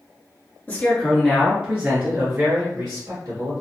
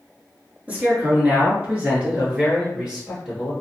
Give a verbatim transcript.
The Scarecrow now presented a very respectable